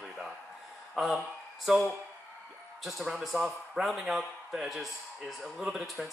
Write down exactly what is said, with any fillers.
about. Um, so, just to round this off, rounding out the edges is a little bit expensive.